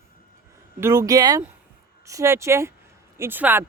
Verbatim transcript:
drugie, trzecie i czwarte.